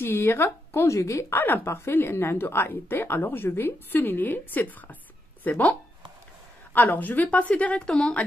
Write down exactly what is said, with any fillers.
tire conjugué à l'imparfait, de a été. Alors, je vais souligner cette phrase. C'est bon? Alors, je vais passer directement à